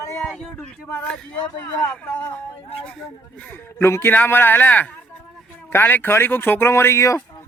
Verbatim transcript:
ડુમકી ના મળે કાલે ખરી કોઈક છોકરો મરી ગયો.